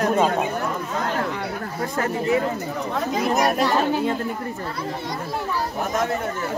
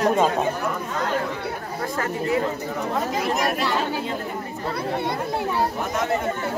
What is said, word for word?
हो जाता है।